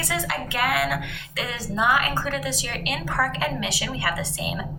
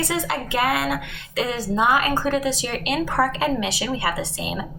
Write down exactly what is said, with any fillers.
Again, it is not included this year in park admission. We have the same